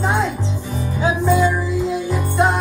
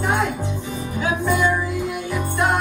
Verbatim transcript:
night and Mary